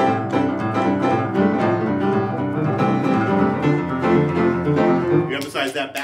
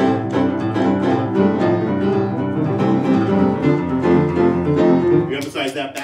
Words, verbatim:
We emphasize that back.